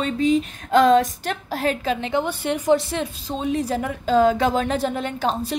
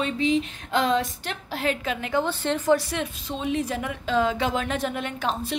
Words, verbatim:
कोई भी step ahead करने का, वो सिर्फ और सिर्फ सोली general governor general and council